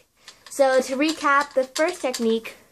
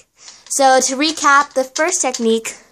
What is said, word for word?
So to recap, the first technique